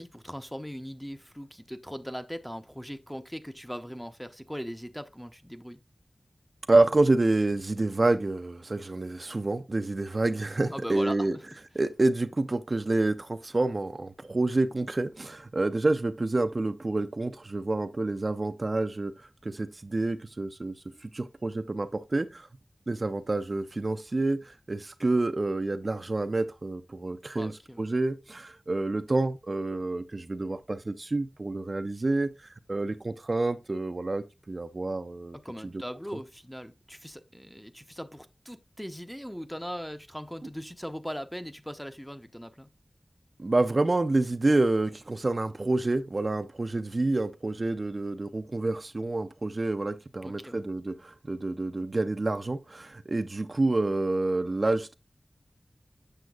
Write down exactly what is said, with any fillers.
pour transformer une idée floue qui te trotte dans la tête en un projet concret que tu vas vraiment faire? C'est quoi les étapes? Comment tu te débrouilles? Alors quand j'ai des idées vagues, heu, c'est vrai que j'en ai souvent des idées vagues Ah bah voilà. et et et du coup pour que je les transforme en en projets concrets, heu, déjà je vais peser un peu le pour et le contre. Je vais voir un peu les avantages, heu, que cette idée, que ce ce ce futur projet peut m'apporter. Les avantages, heu, financiers, est-ce que, heu, il y a de l'argent à mettre, heu, pour, heu, Ah créer ce OK, ouais. projet? Heu, le temps, heu, que je vais devoir passer dessus pour le réaliser, heu, les contraintes, heu, voilà qu'il peut y avoir, heu, Ah tout comme un type de tableau au contraintes. final. Tu fais ça et tu fais ça pour toutes tes idées ou tu en as, heu, tu te rends compte de suite ça vaut pas la peine et tu passes à la suivante vu que tu en as plein? Bah, vraiment les idées, heu, qui concernent un projet, voilà, un projet de vie, un projet de de de reconversion, un projet, voilà, qui OK, permettrait ouais. de de de de de de gagner de l'argent et du coup, heu, là, j